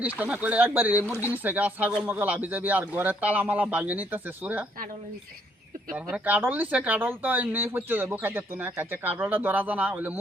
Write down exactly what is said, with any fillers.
disturb না করলে একবারে মুরগি নিছে গা ছাগল মগল আবি যাবি আর ঘরে তালা মালা ভাঙে নিতেছে সুরা কাডল নিছে তারপরে কাডল নিছে কাডল তো এমনি হচ্ছে যাবো খাইতে তো না কাছে কাডলটা ধরা জানা হইলে